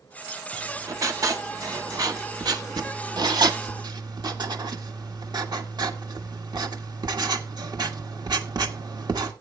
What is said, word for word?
(no speech)